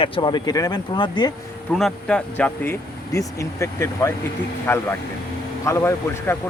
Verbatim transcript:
একসাথে কেটে নেবেন প্রুনার দিয়ে। প্রুনারটা যাতে ডিসইনফেক্টেড হয় এটি খেয়াল রাখবেন। ভালোভাবে পরিষ্কার